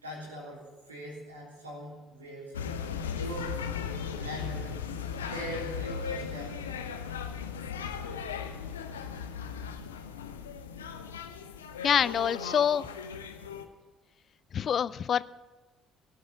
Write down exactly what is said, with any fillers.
touch our face and sound waves move and they frequency Yeah, and also for, for